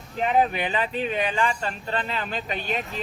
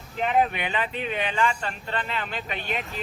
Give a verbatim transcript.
ત્યારે વહેલાથી વહેલા તંત્રને અમે કહીએ છીએ